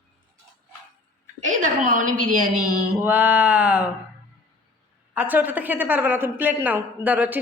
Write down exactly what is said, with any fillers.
এই দেখো মামনি বিরিয়ানি। ওয়াও, আচ্ছা ওটা তো খেতে পারবে না, তুমি প্লেট নাও, ধরো।